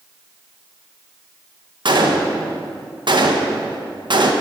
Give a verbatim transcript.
(no speech)